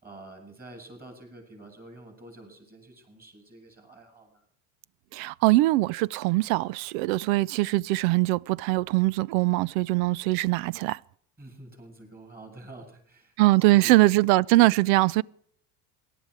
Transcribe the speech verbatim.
呃，你在收到这个皮包之后，用了多久时间去重拾这个小爱好呢？哦，因为我是从小学的，所以其实即使很久不弹有童子功嘛，所以就能随时拿起来。童子功，好的好的。嗯，对，是的是的，真的是这样，所以